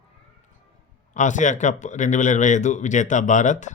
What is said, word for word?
Asia cup రెండు వేల ఇరవై ఐదు విజేత భారత్.